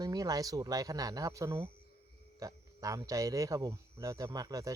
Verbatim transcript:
มีหลายสูตรหลายขนาดนะครับสนุกก็ตามใจเลยครับผมแล้วแต่มักแล้วแต่